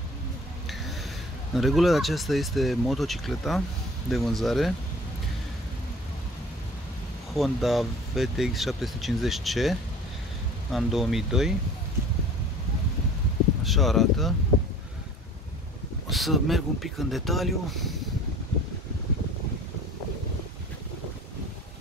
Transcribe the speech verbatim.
În regulă, aceasta este motocicleta de vânzare Honda V T X șapte sute cincizeci C, an două mii doi. Așa arată. O să merg un pic în detaliu.